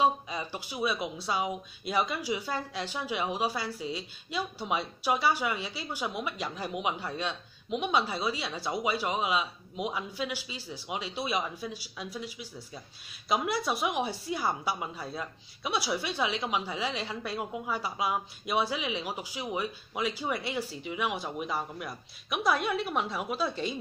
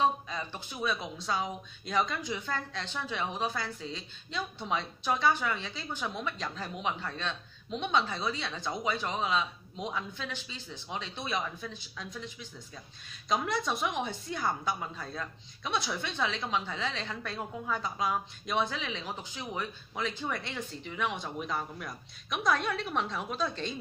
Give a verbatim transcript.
誒讀書會嘅共修，然後跟住 fans 誒相聚有好多 fans， 因同埋再加上樣嘢，基本上冇乜人係冇問題嘅，冇乜問題嗰啲人係走鬼咗㗎啦，冇 unfinished business， 我哋都有 unfinished unfinished business 嘅。咁咧就所以我係私下唔答問題嘅。咁啊，除非就係你個問題咧，你肯俾我公開答啦，又或者你嚟我讀書會，我哋 Q and A 嘅時段咧，我就會答咁樣。咁但係因為呢個問題，我覺得係幾